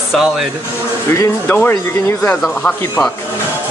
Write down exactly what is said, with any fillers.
Solid. You can, don't worry, you can use it as a hockey puck.